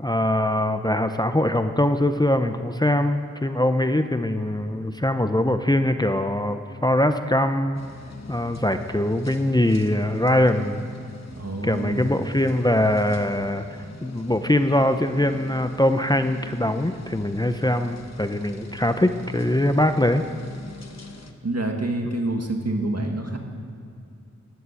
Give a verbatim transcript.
uh, về xã hội Hồng Kông xưa xưa mình cũng xem. Phim Âu Mỹ thì mình xem một số bộ phim như kiểu Forrest Gump, uh, Giải cứu binh nhì Ryan, kiểu mấy cái bộ phim về bộ phim do diễn viên Tom Hanks đóng thì mình hay xem, bởi vì mình khá thích cái bác đấy. Tính ra cái cái gu xem phim của bạn nó khác